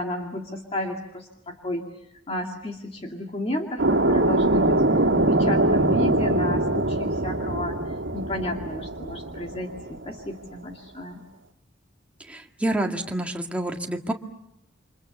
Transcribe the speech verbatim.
Надо будет составить просто такой а, списочек документов, которые должны быть в печатном виде на случай всякого непонятного, что может произойти. Спасибо тебе большое. Я рада, что наш разговор тебе помог.